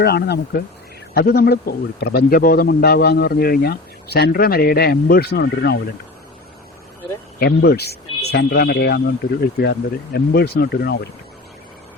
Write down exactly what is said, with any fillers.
അപ്പോഴാണ് നമുക്ക് അത് നമ്മൾ ഒരു പ്രപഞ്ചബോധം ഉണ്ടാവുക എന്ന് പറഞ്ഞു കഴിഞ്ഞാൽ സാൻഡ്ര മെരയുടെ എംബേഴ്സ് എന്ന് പറഞ്ഞിട്ടൊരു നോവലുണ്ട്. എംബേഴ്സ്, സാൻഡ്ര മെരയ എന്ന് പറഞ്ഞിട്ടൊരു എഴുത്തുകാരൻ്റെ ഒരു എംബേഴ്സ് എന്ന് പറഞ്ഞിട്ടൊരു നോവലുണ്ട്.